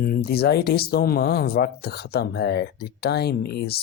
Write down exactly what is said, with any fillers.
The right is तो वक्त ख़त्म है. The time is